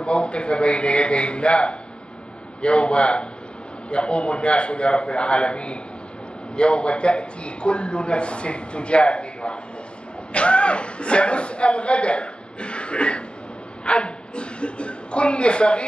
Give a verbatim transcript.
موقف بين يدي الله يوم يقوم الناس لرب العالمين، يوم تأتي كل نفس تجادل عن نفسها. سنسأل غدا عن كل صغير